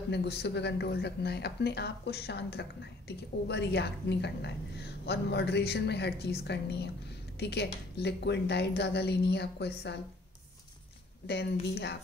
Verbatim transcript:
अपने गुस्से पे कंट्रोल रखना है, अपने आप को शांत रखना है, ठीक है, ओवर रिएक्ट नहीं करना है और मॉडरेशन में हर चीज़ करनी है, ठीक है। लिक्विड डाइट ज़्यादा लेनी है आपको इस साल। Then we have